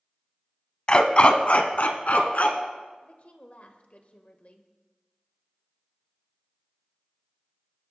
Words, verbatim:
The king laughed good-humouredly.